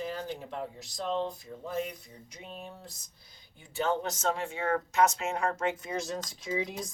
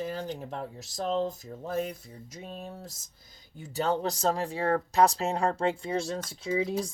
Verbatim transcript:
understanding about yourself, your life, your dreams. You dealt with some of your past pain, heartbreak, fears, insecurities.